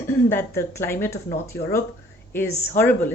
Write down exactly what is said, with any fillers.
that the climate of North Europe is horrible.